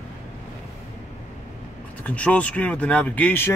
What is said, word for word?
The control screen with the navigation.